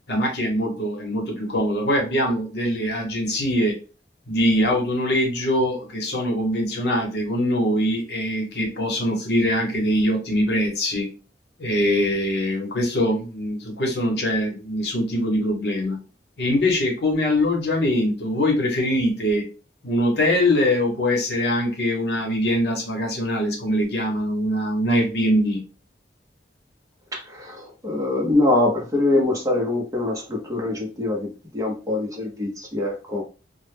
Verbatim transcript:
la macchina è molto, è molto più comoda. Poi abbiamo delle agenzie di autonoleggio che sono convenzionate con noi e che possono offrire anche degli ottimi prezzi, e questo, su questo non c'è nessun tipo di problema. E invece come alloggiamento voi preferite un hotel o può essere anche una viviendas vacacionales, come le chiamano, una, un Airbnb? Uh, no, preferiremo stare comunque in una struttura ricettiva che dia un po' di servizi, ecco.